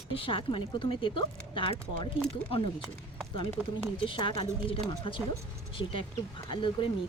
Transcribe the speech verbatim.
শাক মানে প্রথমে তেতো, তারপর কিন্তু অন্য কিছু। তো আমি প্রথমে হিঞ্চের শাক আলু দিয়ে যেটা মাখা ছিল সেটা একটু ভালো করে মিক্স